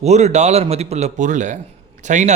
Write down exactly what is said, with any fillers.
ஒரு டாலர் மதிப்புள்ள பொருளை சைனா